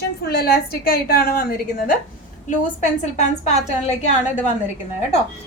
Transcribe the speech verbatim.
Full elastic ആയിട്ടാണ് വന്നിരിക്കുന്നത്. Loose pencil pants പാറ്റേണിലേക്കാണ് ഇത് വന്നിരിക്കുന്നത് കേട്ടോ.